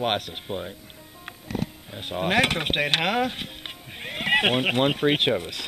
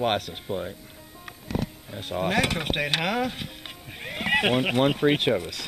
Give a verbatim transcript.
License plate. That's awesome. Natural state, huh? One, one for each of us.